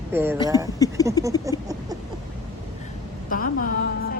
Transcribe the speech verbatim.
Pera. Tama.